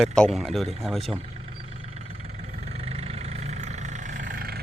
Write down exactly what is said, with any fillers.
ตรงอ่ะดูดิท่านผู้ชม